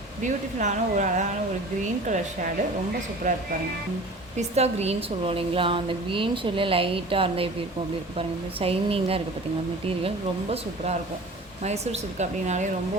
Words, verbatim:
பியூட்டிஃபுல்லான ஒரு அழகான ஒரு க்ரீன் கலர் ஷேடு, ரொம்ப சூப்பராக இருப்பாருங்க. பிஸ்தா க்ரீன் சொல்லுவோம் இல்லைங்களா, அந்த க்ரீன் சொல்லி லைட்டாக இருந்தால் எப்படி இருக்கும் அப்படி இருக்குது பாருங்கள். ஷைனிங்காக இருக்குது பார்த்தீங்களா, மெட்டீரியல் ரொம்ப சூப்பராக இருக்கும். மைசூர் சில்க் அப்படின்னாலே ரொம்ப